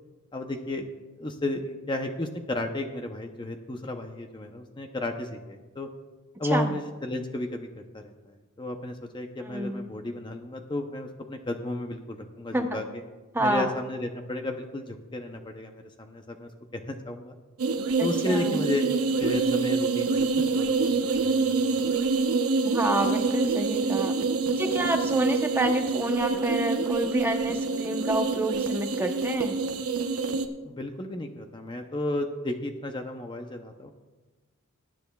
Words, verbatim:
अब देखिए उससे क्या है कि उसने कराटे एक मेरे भाई जो है दूसरा भाई है जो मेरा उसने कराटे सीखे हैं। तो अब वो अच्छा। मुझे चैलेंज कभी-कभी करता रहता है। तो मैंने सोचा है कि अब मैं अगर मैं हुँ। बॉडी बना लूँगा तो मैं उसको अपने कदमों में बिल्कुल रखूँगा झुका के। मेरे हाँ। सामने रहना पड़ेगा, बिल्कुल झुक के रहना पड़ेगा मेरे सामने, ऐसा मैं उसको कहना चाहूँगा। तो उसके लिए अच्छा। देखिए मुझे जो है समय, रूटीन सब कुछ बना के रखना पड़ेगा। हाँ, बिल्कुल सही कहा। अच्छा, क्या आप सोने से पहले फ़ोन या फिर कोई भी अन्य स्क्रीन का उपयोग सीमित करते हैं? बिल्कुल भी नहीं करता, मैं तो देखिए इतना ज़्यादा मोबाइल चलाता हूँ